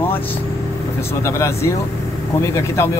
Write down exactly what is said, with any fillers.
Montes, professor da Brasil. Comigo aqui está o meu